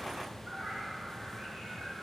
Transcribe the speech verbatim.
(no speech)